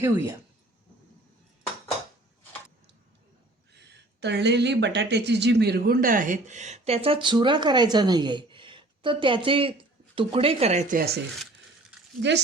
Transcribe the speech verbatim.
ठेवूया. तळलेली बटाट्याची जी मिरगुंड आहेत त्याचा चुरा करायचा नाही आहे, तर त्याचे तुकडे करायचे असे जे